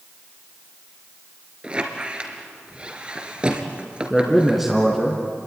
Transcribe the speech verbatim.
Their goodness, however,